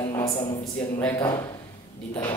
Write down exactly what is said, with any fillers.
masa novisiat mereka di tanah